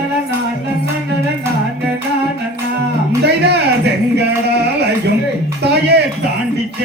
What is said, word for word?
செங்கடாலையும் தாயே தாண்டி